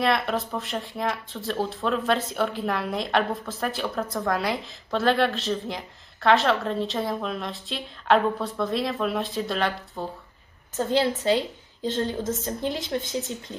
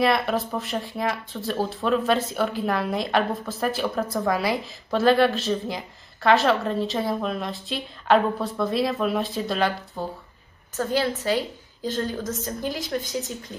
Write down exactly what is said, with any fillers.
rozpowszechnia cudzy utwór w wersji oryginalnej albo w postaci opracowanej, podlega grzywnie, karze ograniczenia wolności albo pozbawienia wolności do lat dwóch. Co więcej, jeżeli udostępniliśmy w sieci plik,